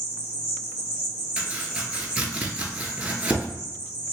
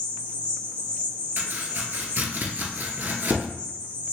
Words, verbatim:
(no speech)